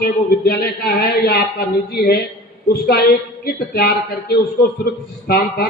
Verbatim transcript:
वो विद्यालय का है या आपका निजी है, उसका एक किट तैयार करके उसको सुरक्षित स्थान पर